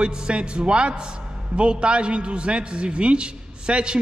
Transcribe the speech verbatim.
oitocentos watts, voltagem duzentos e vinte, sete